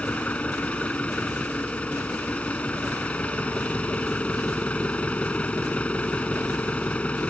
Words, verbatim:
(no speech)